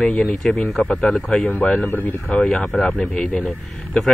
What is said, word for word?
ये नीचे भी इनका पता लिखा है, ये मोबाइल नंबर भी लिखा हुआ है, यहाँ पर आपने भेज देना है। तो